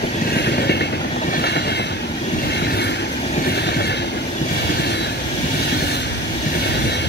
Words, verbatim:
(no speech)